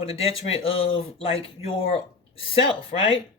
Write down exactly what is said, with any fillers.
for the detriment of like yourself, right?